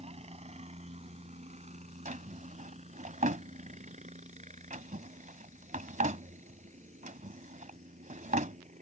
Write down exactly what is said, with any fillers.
(no speech)